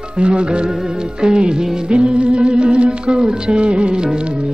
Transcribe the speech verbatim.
मगर कहीं दिल को चैन